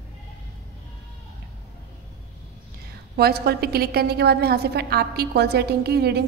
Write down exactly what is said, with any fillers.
voice call पे click करने के बाद में यहाँ से फ्रेंड आपकी कॉल सेटिंग की रीडिंग